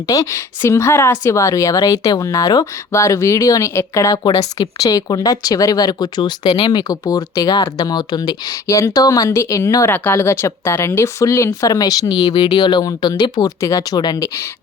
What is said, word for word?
అంటే సింహరాశి వారు ఎవరైతే ఉన్నారో వారు వీడియోని ఎక్కడా కూడా స్కిప్ చేయకుండా చివరి వరకు చూస్తేనే మీకు పూర్తిగా అర్థమవుతుంది. ఎంతోమంది ఎన్నో రకాలుగా చెప్తారండి. ఫుల్ ఇన్ఫర్మేషన్ ఈ వీడియోలో ఉంటుంది, పూర్తిగా చూడండి.